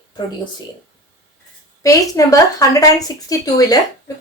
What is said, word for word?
Produce ചെയ്യുന്നു. Page number hundred and sixty ടൂവില്